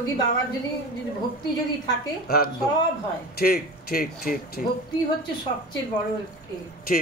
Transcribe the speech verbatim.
যদি বাবার যদি ভক্তি যদি থাকে সব হয়। ঠিক ঠিক ঠিক ঠিক ভক্তি হচ্ছে সবচেয়ে বড় ঠিক।